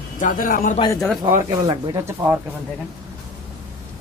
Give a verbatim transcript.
যাদের আমার বাইরে যাদের পাওয়ার কেবল লাগবে, এটা হচ্ছে পাওয়ার কেবল, দেখেন